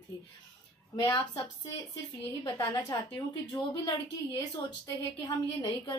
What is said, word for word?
थी। मैं आप सबसे सिर्फ यही बताना चाहती हूँ कि जो भी लड़की ये सोचते हैं कि हम ये नहीं कर